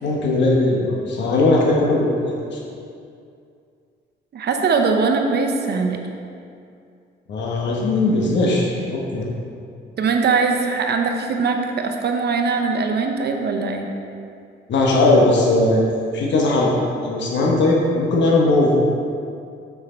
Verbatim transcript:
ممكن نلاقي فيديو، بس غالبا هتلاقي كله بالانجليزي اصلا. حاسة لو دورنا كويس هنلاقي. آه عايزين ننجز، ماشي اوكي. طب انت عايز ح- عندك في دماغك افكار معينة عن الالوان طيب ولا ايه؟ لا مش عارف، بس آه، في كذا حل. طب اسمعني، طيب ممكن نعمل موفي.